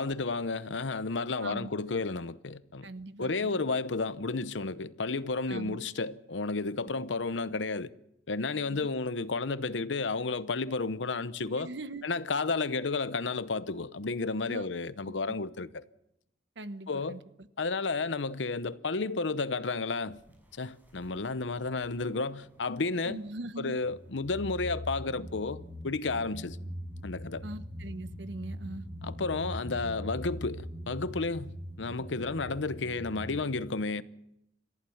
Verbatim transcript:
வாழ்ந்துட்டு வாங்க. ஆஹ அந்த மாரிலாம் வரம் ஆமா. குடுக்கவே இல்ல நமக்கு. அம் கண்டிப்பா, ஒரே கண்டிப்பா. ஒரு வாய்ப்பு தான் முடிஞ்சிருச்சு உனக்கு. பள்ளி பருவம் நீ ஆமா. முடிச்சுட்ட. உனக்கு இதுக்கப்புறம் பருவம்லாம் கிடையாது. வேணா நீ வந்து உனக்கு குழந்தை பெத்துக்கிட்டு அவங்கள பள்ளி பருவம் கூட அனுப்பிச்சுக்கோ. வேணா காதால கேட்டுக்கோ, இல்ல கண்ணால பார்த்துக்கோ. அப்படிங்கிற மாரி அவரு நமக்கு வரம் குடுத்திருக்காரு. இப்போ கண்டிப்பா, கண்டிப்பா. அதனால நமக்கு அந்த பள்ளி பருவத்த காட்டுறாங்களா, ச்சே நம்மல்லாம் இந்த மாரி தான இருந்திருக்கிறோம். அப்படின்னு ஒரு முதல் முறையா பார்க்கிறப்போ பிடிக்க ஆரம்பிச்சுச்சு அந்த கத. ஆ சரிங்க, சரிங்க. ஆ. அப்புறம் அந்த வகுப்பு, வகுப்புலயும் நமக்கு இதெல்லாம் நடந்திருக்கே! நம்ம அடி வாங்கியிருக்கோமே!